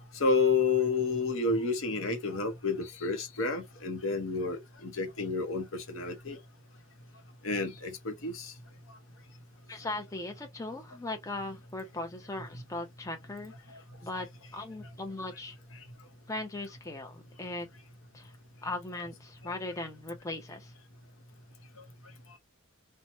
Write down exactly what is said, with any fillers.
So you're using A I to help with the first draft, and then you're injecting your own personality and expertise. Precisely, it's a tool like a word processor or spell checker, but on a much grander scale. It augments rather than replaces.